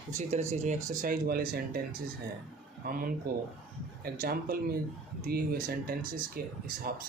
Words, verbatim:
उसी तरह से जो एक्सरसाइज वाले सेंटेंसेस हैं हम उनको एग्जाम्पल में दिए हुए सेंटेंसेस के हिसाब